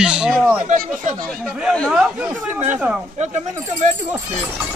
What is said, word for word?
Não tenho medo de você não. Não, não, não, não, não. Eu também não tenho medo de você.